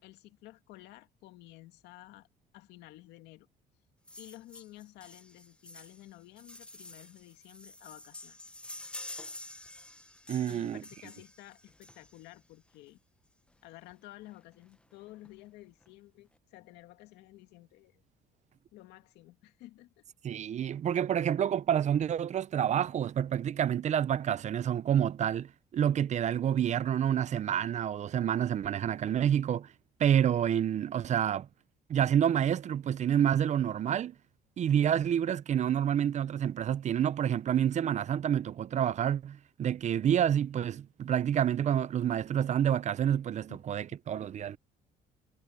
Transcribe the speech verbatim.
El ciclo escolar comienza a finales de enero y los niños salen desde finales de noviembre, primeros de diciembre a vacaciones. Mm. Parece que así está espectacular porque agarran todas las vacaciones, todos los días de diciembre. O sea, tener vacaciones en diciembre es lo máximo. Sí, porque por ejemplo, a comparación de otros trabajos, pues prácticamente las vacaciones son como tal lo que te da el gobierno, ¿no? Una semana o dos semanas se manejan acá en México, pero en, o sea, ya siendo maestro, pues tienes más de lo normal y días libres que no normalmente en otras empresas tienen, ¿no? Por ejemplo, a mí en Semana Santa me tocó trabajar de que días y pues prácticamente cuando los maestros estaban de vacaciones, pues les tocó de que todos los días.